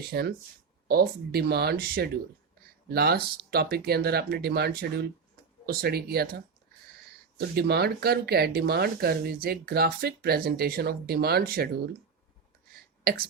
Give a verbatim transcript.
Of demand schedule. Last topic के अंदर आपने डिमांड शेड्यूल को स्टडी किया था। तो डिमांड कर्व क्या है? Demand curve is a graphic presentation of demand schedule